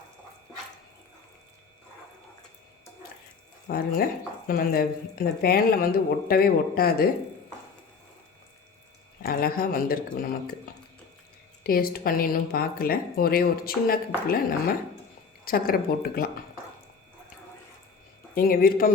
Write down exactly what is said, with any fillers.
பாருங்கள், நம்ம அந்த அந்த பேனில் வந்து ஒட்டவே ஒட்டாது, அழகாக வந்திருக்கு. நமக்கு டேஸ்ட் பண்ணி இன்னும் பார்க்கல. ஒரே ஒரு சின்ன கப்பில் நம்ம சர்க்கரை போட்டுக்கலாம். நீங்கள் விருப்பம்